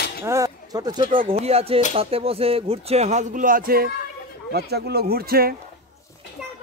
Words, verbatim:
হ্যাঁ, ছোট ছোট ঘড়ি আছে, তাতে বসে ঘুরছে, হাঁসগুলো আছে, বাচ্চাগুলো ঘুরছে।